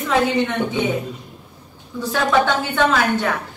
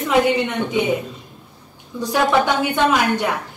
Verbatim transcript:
माझी विनंती आहे. दुसरा पतंगीचा मांजा.